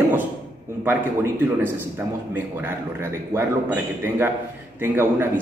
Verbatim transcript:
tenemos un parque bonito y lo necesitamos mejorarlo, readecuarlo para que tenga, tenga una visión